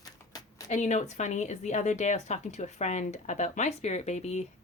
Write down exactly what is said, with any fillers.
And you know what's funny is the other day I was talking to a friend about my spirit baby,